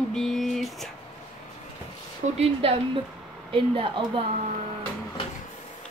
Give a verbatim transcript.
This. Putting them in the oven.